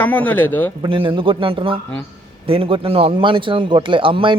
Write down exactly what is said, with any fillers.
సంబంధం లేదు. ఇప్పుడు నేను ఎందుకు కొట్టిన అంటున్నావు? దేని కొట్టిన? నువ్వు అనుమానించిన కొట్టలే. అమ్మాయి